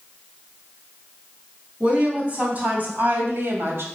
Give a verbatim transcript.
Will you not sometimes idly imagine